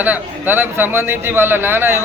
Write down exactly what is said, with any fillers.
తనకు సంబంధించి వాళ్ళ నాన్న